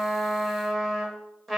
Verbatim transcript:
(no speech)